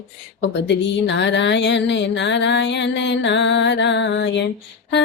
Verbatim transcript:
बदली नारायण नारायण नारायण।